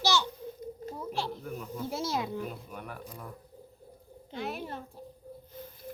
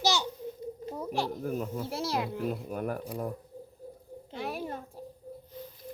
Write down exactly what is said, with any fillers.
പൂക്കെ ഇതിനെ പറഞ്ഞു